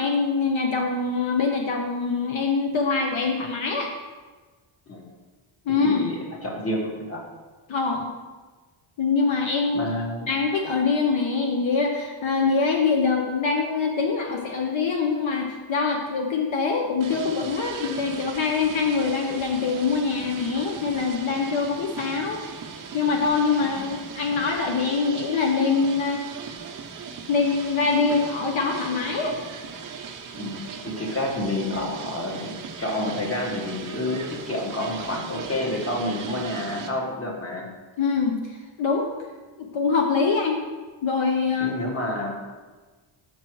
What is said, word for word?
em nhà chồng bên nhà chồng em tương lai của em thoải mái ạ. Ừ. Chọn riêng hả? Ờ. Nhưng mà em mà... đang thích ở riêng nè, nghĩa à, nghĩa bây giờ cũng đang tính là sẽ ở riêng, nhưng mà do là kiểu kinh tế cũng chưa có vững á, thì kiểu hai hai người đang dành tiền mua nhà nè, nên là đang chưa có biết sao. Nhưng mà thôi, nhưng mà anh nói lại thì em nghĩ là nên nên ra riêng ở cho thoải mái. Thì cách thì mình ở cho một thời gian thì mình cứ tiết kiệm có một khoản ok để sau mình mua nhà sau cũng được mà. Ừ, đúng, cũng hợp lý anh. Rồi nếu mà